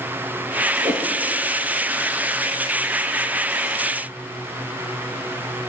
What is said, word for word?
(no speech)